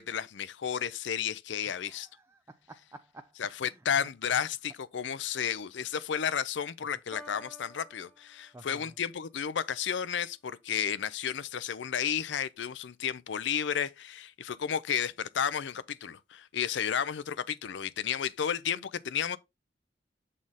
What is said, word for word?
de las mejores series que haya visto. O sea, fue tan drástico como se... Esa fue la razón por la que la acabamos tan rápido. Ajá. Fue un tiempo que tuvimos vacaciones porque nació nuestra segunda hija y tuvimos un tiempo libre y fue como que despertábamos y un capítulo y desayunábamos y otro capítulo y teníamos y todo el tiempo que teníamos